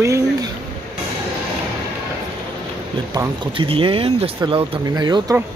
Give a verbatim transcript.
Le Pan Quotidien. De este lado también hay otro.